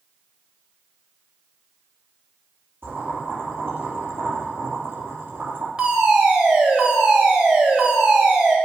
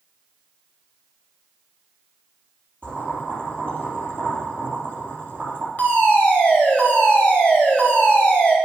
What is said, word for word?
(no speech)